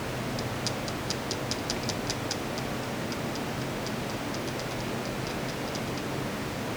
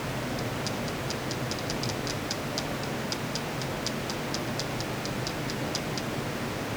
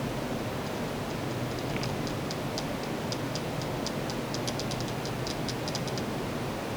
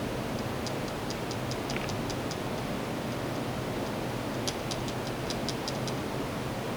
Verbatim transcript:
(no speech)